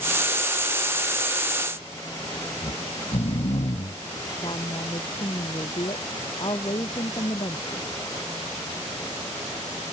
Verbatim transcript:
Can manage immediately. How well you can commit on?